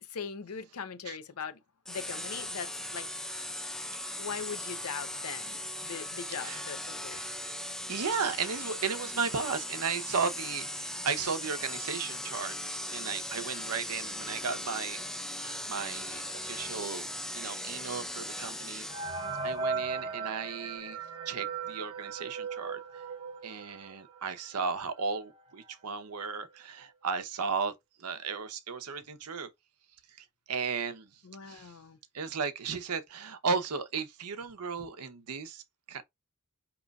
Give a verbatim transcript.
saying good commentaries about the company, that's like, why would you doubt then the, the job? The, the Yeah, and it, and it was my boss, and I saw the I saw the organization charts, and I, I went right in when I got my my official, you know, email for the company. I went in and I checked the organization chart, and I saw how all which one were. I saw uh, it was it was everything true, and wow. it's like she said. Also, if you don't grow in this